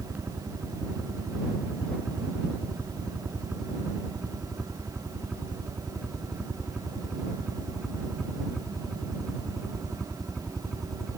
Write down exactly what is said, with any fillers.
(no speech)